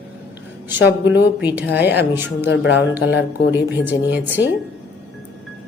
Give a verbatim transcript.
সবগুলো পিঠায় আমি সুন্দর ব্রাউন কালার করে ভেজে নিয়েছি।